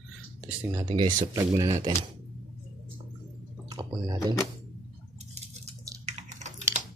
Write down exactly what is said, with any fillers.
Testing natin guys. So plug muna natin. Open natin.